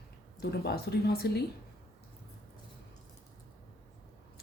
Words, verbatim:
दोनों बांसुरी वहाँ से ली